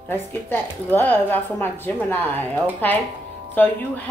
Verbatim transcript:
Let's get that love out for my Gemini, okay? So you